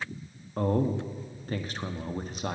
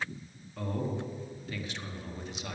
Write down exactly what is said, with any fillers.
Oh, things to swim well with